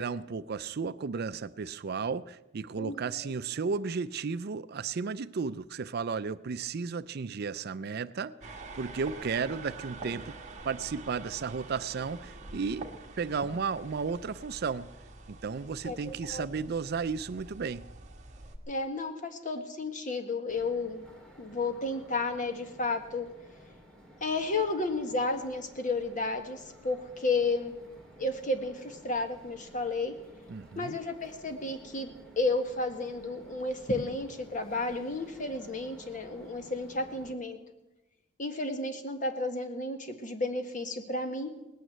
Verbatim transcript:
um pouco a sua cobrança pessoal e colocar assim o seu objetivo acima de tudo. Que você fala, olha, eu preciso atingir essa meta porque eu quero daqui a um tempo participar dessa rotação e pegar uma, uma outra função. Então você tem que saber dosar isso muito bem. É, não, faz todo sentido. Eu vou tentar, né, de fato, é, reorganizar as minhas prioridades, porque eu fiquei bem frustrada, como eu te falei, uhum. mas eu já percebi que eu fazendo um excelente trabalho, infelizmente, né, um excelente atendimento, infelizmente não está trazendo nenhum tipo de benefício para mim